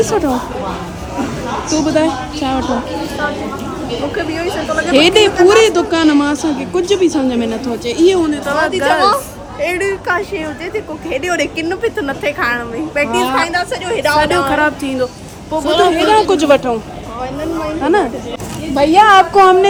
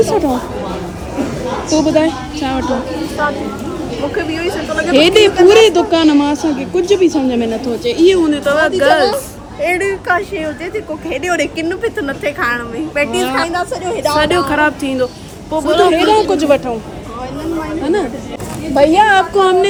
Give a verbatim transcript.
वठो तू ॿुधाए छा वठो मूंखे बि इहो ई सुठो लॻे हेॾे पूरे दुकान मां असांखे कुझु बि सम्झ में नथो अचे इहे हूंदी अथव गर्ल्स अहिड़ी का शइ हुजे जेको हेॾे होॾे किन पित नथे खाइण में पैटीस खाईंदा सॼो हेॾा सॼो ख़राबु थींदो पोइ ॿुधो हेॾा कुझु वठूं है ना भैया आपको हमने